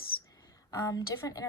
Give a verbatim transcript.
um, different